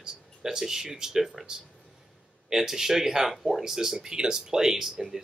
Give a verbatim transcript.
That's a huge difference. And to show you how important this impedance plays in the